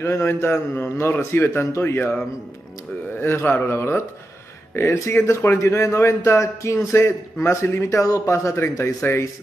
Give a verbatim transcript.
nueve noventa no, no recibe tanto, ya es raro la verdad. El siguiente es cuarenta y nueve noventa, quince más ilimitado, pasa a treinta y seis